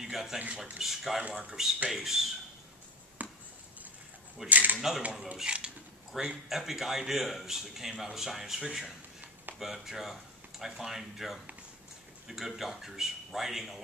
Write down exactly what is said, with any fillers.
You got things like the Skylark of Space, which is another one of those great epic ideas that came out of science fiction. But uh, I find uh, the good doctors writing a